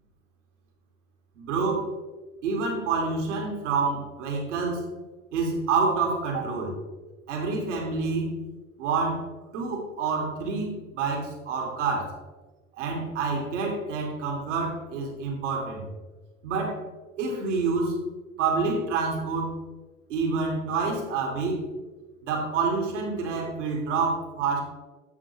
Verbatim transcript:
Bro, even pollution from vehicles is out of control. Every family want two or three bikes or cars, and I get that comfort is important. But if we use public transport even twice a week, the pollution graph will drop fast.